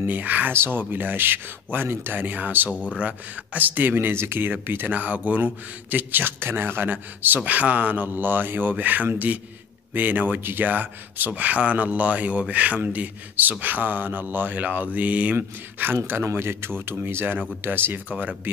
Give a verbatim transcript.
ني حاسو بلاش وان تاني حاسو ورا أسدي من ذكر ربي تناهاقونو جتشقنا غنا سبحان الله وبحمده بين وججاه سبحان الله وبحمده سبحان الله العظيم حنكنا مجتشوت ميزان قداسي في ربي